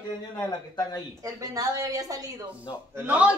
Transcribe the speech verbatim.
Tiene una de las que están ahí. El venado ya había salido. No. No.